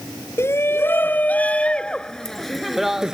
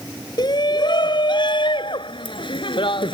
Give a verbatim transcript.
Bra.